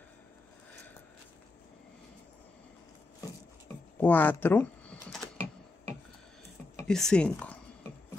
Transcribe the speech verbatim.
cuatro y cinco.